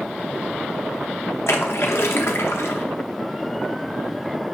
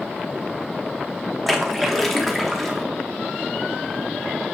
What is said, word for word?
(no speech)